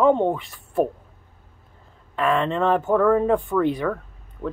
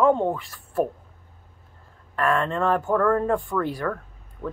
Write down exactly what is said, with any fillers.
almost full. And then I put her in the freezer,